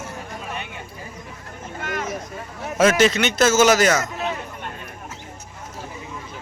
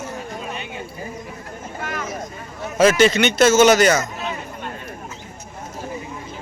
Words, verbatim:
अरे टेक्निक तक गोला दिया